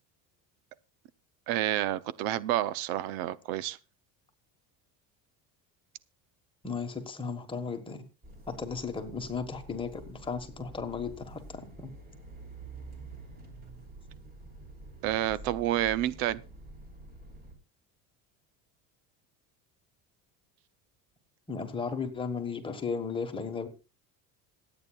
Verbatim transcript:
آه كنت بحبها الصراحة، هي كويسة. إن هي ست صراحة محترمة جدا يعني. حتى الناس اللي كانت مسميها بتحكي إن هي كانت فعلا ست محترمة جدا حتى يعني. آه طب ومين تاني؟ يعني في العربي لا ماليش بقى فيها، ليا في الأجنبي.